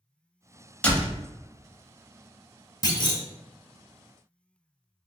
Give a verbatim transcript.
(no speech)